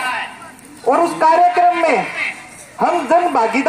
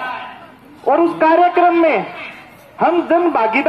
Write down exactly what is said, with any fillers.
और उस कार्यक्रम में हम जन भागीदारी